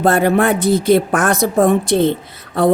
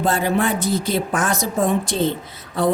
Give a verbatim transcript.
वर्मा जी के पास पहुँचे और